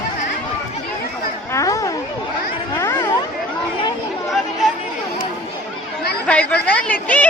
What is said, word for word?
భయపడ్డా లెక్కి